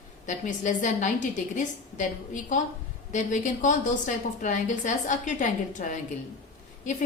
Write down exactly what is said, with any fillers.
that means less than ninety degrees, then we call then we can call those type of triangles as acute angle triangle.